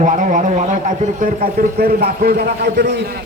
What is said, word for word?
वाढव वाढव वाढव काहीतरी कर काहीतरी कर दाखव जरा काहीतरी